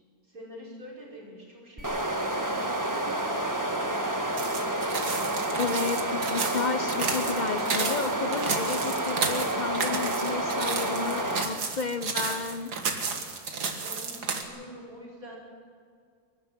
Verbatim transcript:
Senarist öyle demiş. Çok şık. Evet, güzel şirketler gibi okulun eve getirdiği pandemi eşyalarını aldı evden. O yüzden